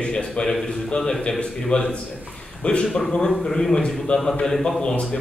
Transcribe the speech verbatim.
Порядок результата Октябрьской революции. Бывший прокурор Крыма, депутат Наталья Поклонская